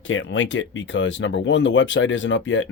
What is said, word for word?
Can't link it because, number one, the website isn't up yet.